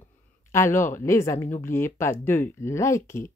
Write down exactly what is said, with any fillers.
Alors, les amis, n'oubliez pas de liker,